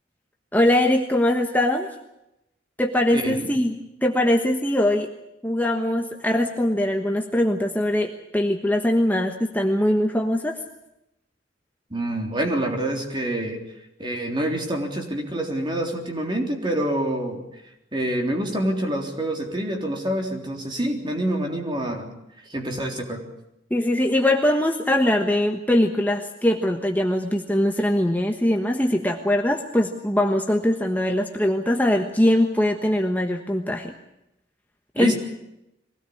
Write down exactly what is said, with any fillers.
Hola Eric, ¿cómo has estado? ¿Te parece Eh, si, te parece si hoy jugamos a responder algunas preguntas sobre películas animadas que están muy, muy famosas? mm, bueno, la verdad es que eh, no he visto muchas películas animadas últimamente, pero eh, me gustan mucho los juegos de trivia, tú lo sabes, entonces sí, me animo, me animo a empezar este juego. Sí, sí, sí. Igual podemos hablar de películas que de pronto hayamos visto en nuestra niñez y demás. Y si te acuerdas, pues vamos contestando a ver las preguntas a ver quién puede tener un mayor puntaje. ¿Listo? El,